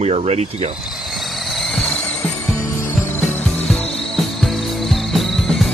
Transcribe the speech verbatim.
We are ready to go.